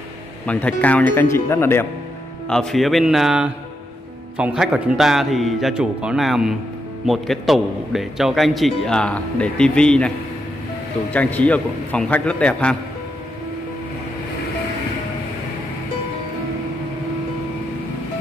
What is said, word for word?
bằng thạch cao nha các anh chị, rất là đẹp. Ở phía bên uh, phòng khách của chúng ta thì gia chủ có làm một cái tủ để cho các anh chị uh, để tivi này. Tủ trang trí ở phòng khách rất đẹp ha.